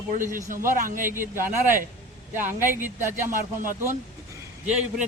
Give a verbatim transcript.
Police स्टेशनवर अंगाई गीत गाणार आहे. त्या अंगाई गीताच्या मार्फतातून जे विपरीत